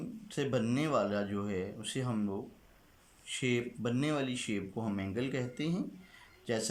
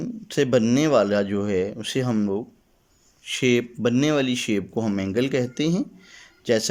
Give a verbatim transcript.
से बनने वाला जो है उसे हम लोग शेप बनने वाली शेप को हम एंगल कहते हैं। जैसा